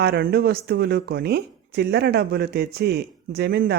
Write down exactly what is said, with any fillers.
ఆ రెండు వస్తువులు కొని చిల్లర డబ్బులు తెచ్చి జమీందారు